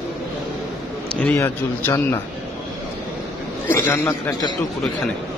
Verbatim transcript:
রিয়াজুল জান্নাহ, জান্নাতের একটা টুকরো এখানে।